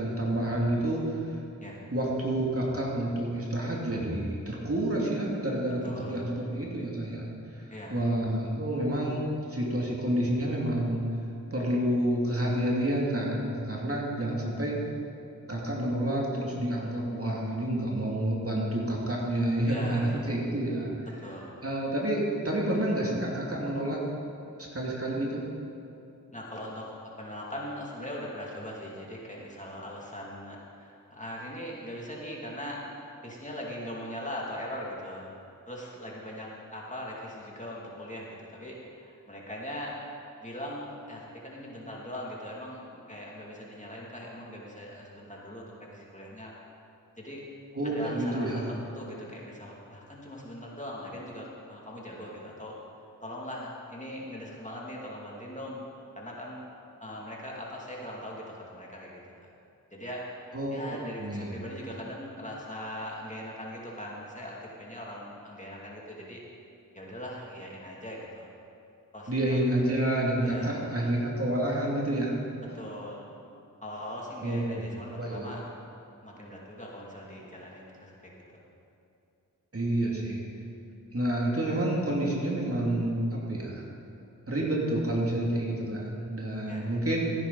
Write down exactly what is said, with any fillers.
tambahan gitu, Ya, waktu Kakak untuk istirahat jadi terkuras ya, gara-gara betul. pekerjaan seperti itu ya, Kak, ya. Iya, Wah, itu memang situasi kondisinya memang perlu kehati-hatian kan, karena jangan sampai Kakak menolak terus dianggap, wah ini nggak mau ngebantu Kakaknya ya kan, iya, kayak gitu ya. betul. Eee, tapi tapi pernah nggak sih Kak, Kakak menolak sekali-sekali gitu? Nah, kalau untuk penolakan, eee, sebenarnya udah pernah coba sih. Jadi kayak misal alasan, eee, "Hari ini nggak bisa nih karena disknya lagi nggak mau nyala atau error," gitu. Terus lagi banyak, apa, revisi juga untuk kuliah gitu. Tapi merekanya bilang, "Ya tapi kan ini bentar doang," gitu. "Emang kayak nggak bisa dinyalain kah? Emang nggak bisa, eee, sebentar dulu untuk revisi kuliahnya?" Jadi Oh ada kayak gitu ya? alasan-alasan tertentu gitu kayak misal, "Lah kan cuma sebentar doang, lagian juga, eee, kamu jago," gitu. Atau, "Tolonglah ini ngedesak banget nih, tolong bantuin dong, karena kan, eee, mereka apa, saya kurang tahu," gitu kata mereka kayak gitu, Kak. Jadi ya ya dari Oke. saya pribadi juga kadang ngerasa nggak enakan gitu kan, saya tipenya orang nggak enakan gitu. Jadi ya udahlah iyain aja gitu. Pas Diain aja dan Kakak iya, akhirnya kewalahan gitu ya? betul. Awal-awal sih ngiyain aja, Oh, cuman makin lama baik. makin berat juga kalau misal dijalanin terus kayak gitu. Iya sih. Nah, itu memang kondisinya memang, apa ya, ribet tuh kalau misalnya kayak gitu kan, dan Ya. mungkin